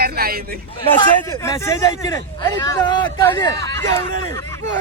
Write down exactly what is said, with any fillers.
Message message അയക്കണേ.